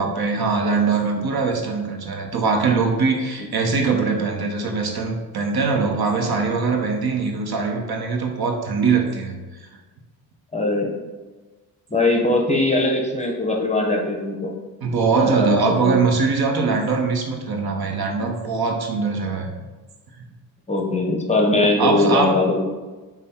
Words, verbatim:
वहाँ पे हाँ, लंदन में पूरा वेस्टर्न कल्चर है, तो वहाँ के लोग भी ऐसे ही कपड़े पहनते हैं, जैसे वेस्टर्न पहनते हैं ना लोग, वहाँ पे साड़ी वगैरह पहनते ही नहीं, क्योंकि साड़ी में पहनेंगे तो बहुत ठंडी लगती है। अरे भाई, बहुत ही अलग एक्सपीरियंस होगा फिर वहां जाके तुमको। बहुत ज्यादा। आप अगर मसूरी जाओ तो लैंडोर मिस मत करना भाई, लैंडोर बहुत सुंदर जगह है। ओके, इस बार मैं आप जरूर आप जाऊंगा जरूर।